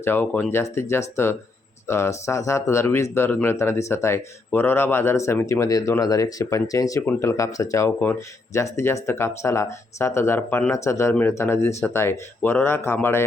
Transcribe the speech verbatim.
जाओ कोण जास्तीत जास्त सहा सात हजार वीस दर मिळताना दिसत आहे. वरोरा बाजार समितीमध्ये दोन हजार एकशे पंच्याऐंशी क्विंटल कापसाचे आवक जास्तीत जास्त कापसाला सात हजार पन्नासचा दर मिळताना दिसत आहे. वरोरा खांबाळा